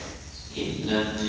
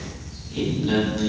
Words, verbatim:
in the